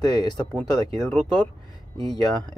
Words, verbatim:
este, esta punta de aquí del rotor y ya